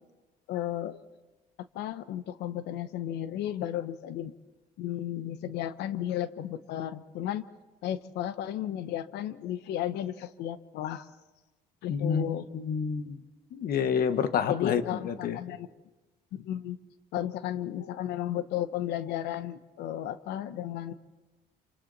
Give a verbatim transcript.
Eee, apa, untuk komputernya sendiri baru bisa di mmm, disediakan di lab komputer. Cuman kayak sekolah paling menyediakan WiFi aja di setiap kelas, gitu. Mmm, iya iya, Jadi bertahaplah itu kalau berarti ya? misalkan memang mhm, kalau misalkan misalkan memang butuh pembelajaran, eee, apa, dengan